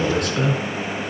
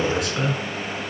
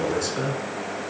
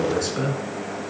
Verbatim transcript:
Let's go.